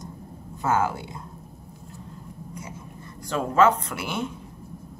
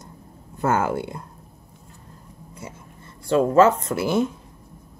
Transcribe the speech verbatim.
value. Okay, so roughly